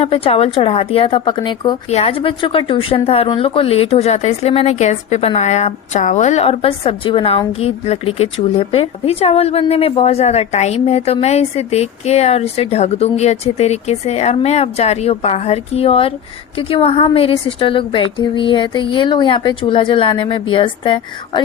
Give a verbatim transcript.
यहाँ पे चावल चढ़ा दिया था पकने को। आज बच्चों का ट्यूशन था और उन लोग को लेट हो जाता है, इसलिए मैंने गैस पे बनाया चावल और बस सब्जी बनाऊंगी लकड़ी के चूल्हे पे। अभी चावल बनने में बहुत ज्यादा टाइम है तो मैं इसे देख के और इसे ढक दूंगी अच्छे तरीके से। और मैं अब जा रही हूँ बाहर की ओर, क्योंकि वहाँ मेरी सिस्टर लोग बैठी हुई है तो ये लोग यहाँ पे चूल्हा जलाने में व्यस्त है। और